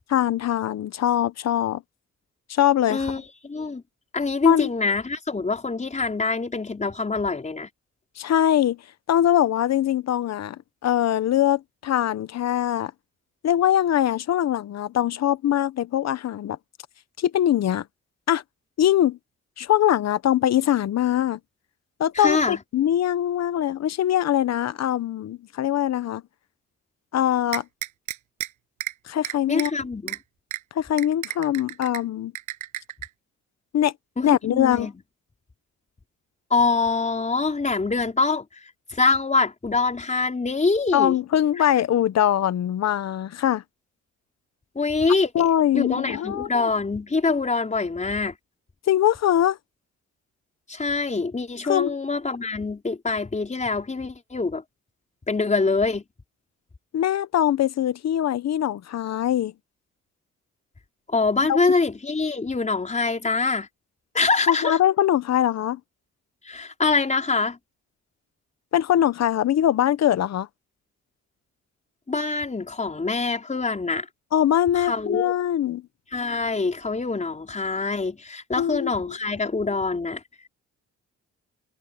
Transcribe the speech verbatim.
ทาน ๆ ชอบ ๆ ชอบเลอืม ยค่ะ อันนี้จมัน ริง ๆ นะ ถ้าสมมุติว่าคนที่ทานได้นี่เป็นเคล็ดลับความอร่อยเลยนะ ใช่ ต้องจะบอกว่าจริง ๆ ตองอะ เอ่อ เลือกทานแค่ เรียกว่ายังไงอะ ช่วงหลัง ๆ อะ ตองชอบมากเลยพวกอาหารแบบ ที่เป็นอย่างเงี้ย อะ ยิ่งช่วงหลังอะตองไปอีสานมา แล้วตคอ่งติดะ เมี่ยงมากเลย ไม่ใช่เมี่ยง อะไรนะ เอ่อ เขาเรียกว่าอะไรนะคะ เอ่อ คล้าย ๆ เมเมี่ี่ยง ยงคำเหรอ? คล้าย ๆ เมี่ยงคำ เอ่อ แหน มันแหนคือเมเนือง มนูอะไรอะ? อ๋อ แหนมเนืองต้องจังหวัดอุดรธานี ตองเพิ่งไปอุดรมาค่ะ อุ๊ย อร่อยอยู่ตรงไหนมาของอุดก ร? พี่ไปอุดรบ่อยมาก จริงเปล่าคะ? ใช่ มีชค่วงือ เมื่อประมาณปี ปลายปีที่แล้ว พี่ ไปอยู่แบบเป็นเดือนเลย แม่ตองไปซื้อที่ไว้ที่หนองคาย อ๋อ บ้าแนเพื่อนล้ว สนิทพี่อยู่หนองคายจ้ะ ป๊าป๊าเป็นคนหนองคายเหรอคะ? อะไรนะคะ? เป็นคนหนองคายเหรอคะ? เมื่อกี้บอกบ้านเกิดเหรอคะ? บ้านของแม่เพื่อนน่ะ อ๋อ บ้านแเม่ขา เพื่อน ใช่ เขาอยู่หนองคาย แล้อวืคือหนอม งคายกับอุดรน่ะ